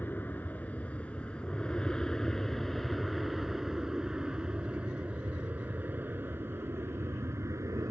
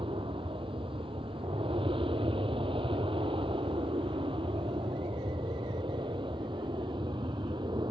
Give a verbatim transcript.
(no speech)